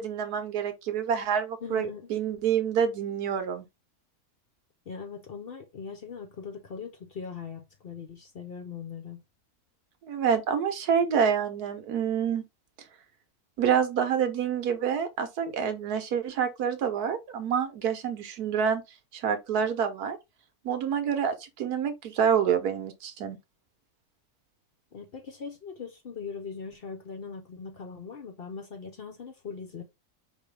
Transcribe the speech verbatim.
dinlemem gerek gibi ve her Hı vapura hı. bindiğimde dinliyorum. Ya, evet, onlar gerçekten akılda da kalıyor, tutuyor her yaptıkları işi. Seviyorum onları. Evet ama şey de yani, ımm, biraz daha dediğin gibi aslında, eee, neşeli şarkıları da var ama gerçekten düşündüren şarkıları da var. Moduma göre açıp dinlemek güzel oluyor benim için. Eee, peki şey için ne diyorsun? Bu Eurovision şarkılarından aklında kalan var mı? Ben mesela geçen sene full izledim.